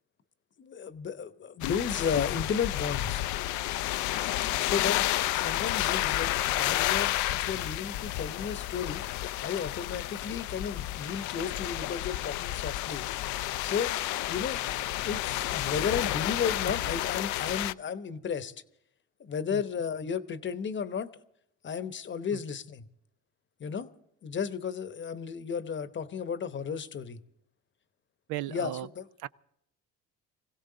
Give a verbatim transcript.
b- builds uh, intimate bonds. So when someone gives like when you're if you're willing to tell me a story, I automatically kind of feel close to you because you're talking softly. So you know, it's whether I believe or not, I, I'm I'm I'm impressed. Whether uh, you're pretending or not, I am s- always listening. You know, just because uh, I'm li- you're uh, talking about a horror story. Well, Yeah. uh, So that,